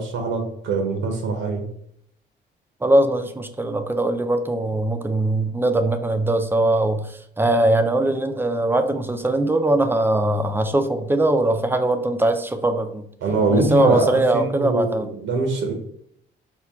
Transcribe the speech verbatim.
اشرح لك منتهى الصلاحية. خلاص مفيش مشكلة. لو كده قول لي برضو ممكن نقدر إن احنا نبدأ سوا أو آه يعني قول لي اللي انت بعد المسلسلين دول وأنا ه- هشوفهم كده، ولو في حاجة برضو أنت عايز تشوفها من انا من والله السينما انا المصرية أو في كده بعدها. ده مش